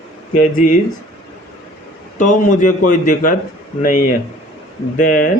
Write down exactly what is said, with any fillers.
KGs तो मुझे कोई दिक्कत नहीं है। देन